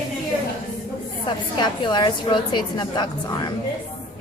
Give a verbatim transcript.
Subscapularis rotates and abducts arm.